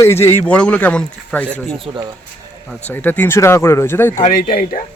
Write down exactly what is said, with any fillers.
এই যে এই বড়গুলো কেমন প্রাইস রয়েছে? তিনশো টাকা। আচ্ছা, এটা তিনশো টাকা করে রয়েছে তাই তো? আর এটা এটা